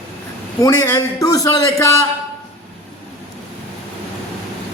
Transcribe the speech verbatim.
Pune L two सरळरेखा